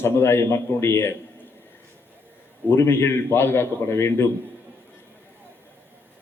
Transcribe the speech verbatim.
சமுதாய மக்களுடைய உரிமைகள் பாதுகாக்கப்பட வேண்டும்.